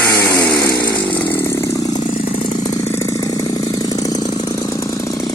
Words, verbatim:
(no speech)